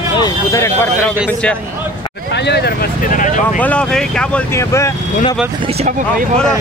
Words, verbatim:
उधर एक बार कराओ पिक्चर। बोलो भाई क्या बोलती हैं? बोलो बोलते